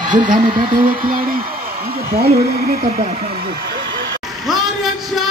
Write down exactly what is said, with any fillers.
जिनका में बैठे हुए खिलाड़ी उनके बॉल हो जाएगी तब बैठे